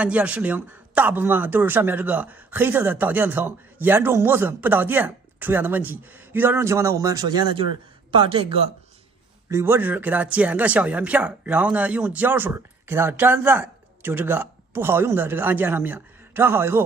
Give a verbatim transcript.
按键失灵，大部分啊都是上面这个黑色的导电层严重磨损不导电出现的问题。遇到这种情况呢，我们首先呢就是把这个铝箔纸给它剪个小圆片，然后呢用胶水给它粘在就这个不好用的这个按键上面，粘好以后